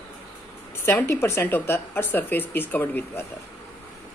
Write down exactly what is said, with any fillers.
seventy percent of the Earth's surface is covered with water.